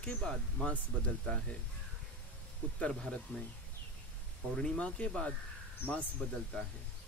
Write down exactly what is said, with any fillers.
के बाद मास बदलता है उत्तर भारत में, पौर्णिमा के बाद मास बदलता है।